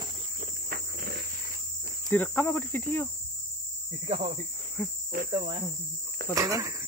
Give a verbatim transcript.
Direkam apa di video? Direkam. Foto mas. Foto kan?